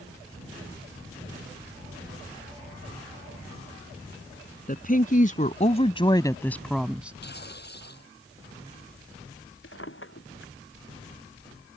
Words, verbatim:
The Pinkies were overjoyed at this promise.